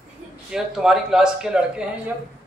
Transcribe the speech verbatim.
ये तुम्हारी क्लास के लड़के हैं, ये